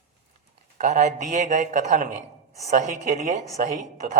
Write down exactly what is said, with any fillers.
कह रहा है दिए गए कथन में सही के लिए सही तथा